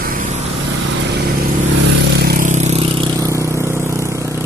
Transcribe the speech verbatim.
(no speech)